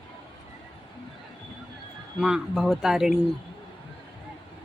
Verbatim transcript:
माँ भवतारिणी।